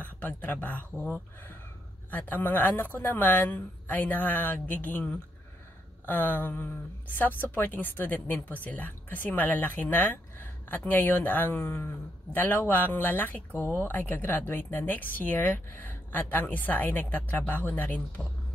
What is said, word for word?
nakapagtrabaho. At ang mga anak ko naman ay nagiging um, self-supporting student din po sila. Kasi malalaki na. At ngayon ang dalawang lalaki ko ay gagraduate na next year. At ang isa ay nagtatrabaho na rin po.